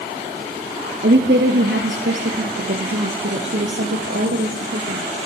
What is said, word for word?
Every player who had his first account together has put up to a subject right away to